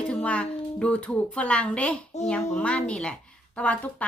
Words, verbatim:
ถึงว่าดูถูกฝรั่งเด้ยังประมาณนี้แหละแต่ว่าตุ๊กตา